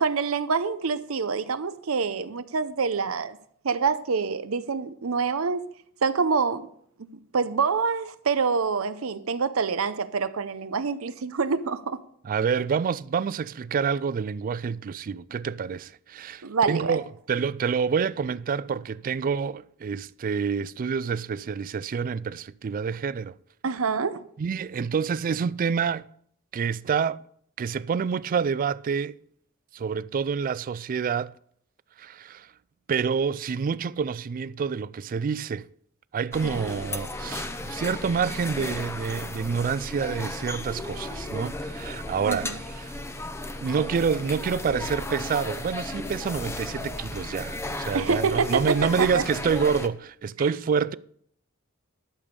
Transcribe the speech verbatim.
Con el lenguaje inclusivo, digamos que muchas de las jergas que dicen nuevas son como, pues bobas, pero en fin, tengo tolerancia, pero con el lenguaje inclusivo no. A ver, vamos, vamos a explicar algo del lenguaje inclusivo. ¿Qué te parece? Vale, vale. Tengo, te lo, te lo voy a comentar porque tengo este, estudios de especialización en perspectiva de género. Ajá. Y entonces es un tema que está, que se pone mucho a debate, sobre todo en la sociedad, pero sin mucho conocimiento de lo que se dice. Hay como cierto margen de, de- de ignorancia de ciertas cosas, ¿no? Ahora, no quiero, no quiero parecer pesado. Bueno, sí, peso noventa y siete kilos ya. O sea, ya no, no me, no me digas que estoy gordo. Estoy fuerte.